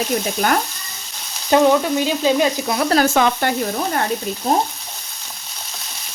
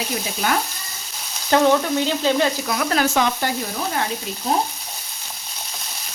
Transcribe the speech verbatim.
வதக்கி விட்டுக்கலாம். Stove low to medium ஃப்ளேமில் வச்சுக்கோங்க. இப்போ நம்ம சாஃப்டாகி வரும், அடி பிடிக்கும்.